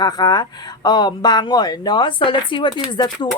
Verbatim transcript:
kaka um, bangon, no? So let's see what is the two